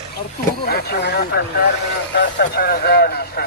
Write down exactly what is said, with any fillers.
Arturo